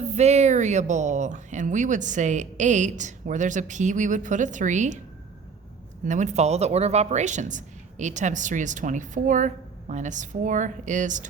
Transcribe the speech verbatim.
variable, and we would say eight, where there's a P we would put a three, and then we'd follow the order of operations. eight times three is twenty-four, minus four is